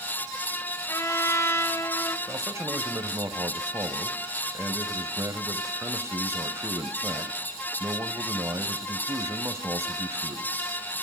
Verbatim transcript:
Now, such an argument is not hard to follow, and if it is granted that its premises are true in fact, no one will deny that the conclusion must also be true.